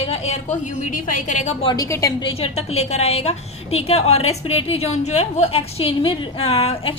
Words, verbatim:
Air को humidify करेगा, body के टेम्परेचर तक लेकर आएगा, ठीक है। और रेस्पिरेटरी जोन जो है वो एक्सचेंज में